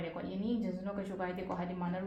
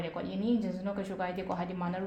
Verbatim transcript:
Ini jazno ka shukai te ko hadi mana